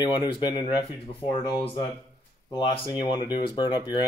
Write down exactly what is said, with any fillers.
Anyone who's been in refuge before knows that the last thing you want to do is burn up your